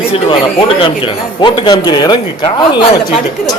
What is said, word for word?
போட்டு காமிக்கிறேன் போட்டு காமிக்கிறேன் இறங்கு காலெல்லாம் வச்சுக்கிட்டு